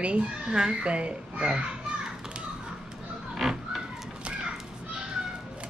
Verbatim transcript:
Ready? Uh-huh. Set, go.